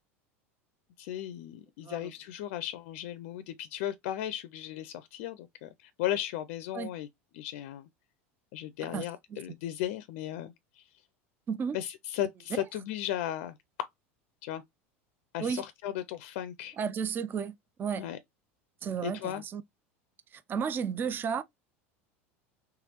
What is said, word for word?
Tu sais, ils ils arrivent toujours à changer le mood et puis, tu vois, pareil, je suis obligée de les sortir donc heu, bon, là, je suis en maison Ouais. et et j'ai un j'ai derrière le désert mais heu mais ç ça t ça Désert? t'oblige à tu vois, à Oui. sortir de ton funk. À te secouer, ouais. Ouais. C'est Et vrai, tu as toi? raison. Ah moi, j'ai deux chats